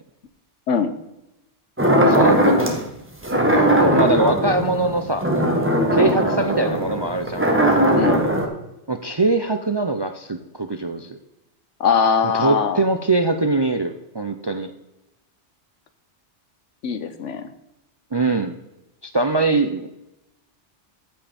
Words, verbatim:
うん。そうなんだ。まあだから若者のさ、軽薄さみたいなものもあるじゃん。うん。もう軽薄なのがすっごく上手。とってあも軽薄に見える、本当に。ー、いいですね。うん。ちょっとあんまり